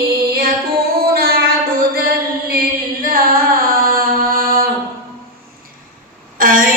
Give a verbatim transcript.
يكون عبدا لله